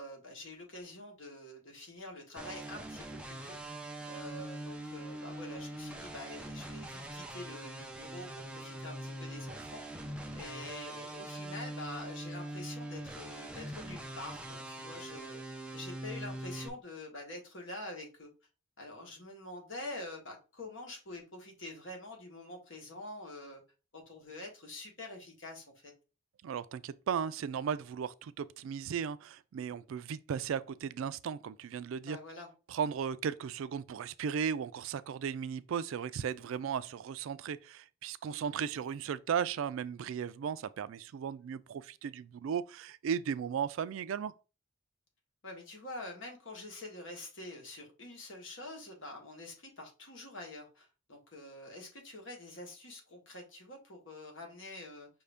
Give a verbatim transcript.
Heu, bah, j'ai eu l'occasion de de finir le travail un petit peu plus tôt. Heu, donc heu, bah, voilà, je me suis dit: «Bah, allez, je vais quitter le bureau pour profiter un petit peu des enfants» et au final, bah, j'ai l'impression d'être, heu, d'être nulle part. Donc tu vois, je j'ai pas eu l'impression de, bah, d'être là avec eux. Alors je me demandais, heu, bah, comment je pouvais profiter vraiment du moment présent, heu, quand on veut être super efficace, en fait? Alors t'inquiète pas, hein, c'est normal de vouloir tout optimiser, hein, mais on peut vite passer à côté de l'instant, comme tu viens de le dire. Bah, voilà. Prendre euh, quelques secondes pour respirer ou encore s'accorder une mini pause, c'est vrai que ça aide vraiment à se recentrer. Puis se concentrer sur une seule tâche, hein, même brièvement, ça permet souvent de mieux profiter du boulot et des moments en famille également. Ouais, mais tu vois, heu, même quand j'essaie de rester, heu, sur une seule chose, bah, mon esprit part toujours ailleurs. Donc, heu, est-ce que tu aurais des astuces concrètes, tu vois, pour, heu, ramener, heu,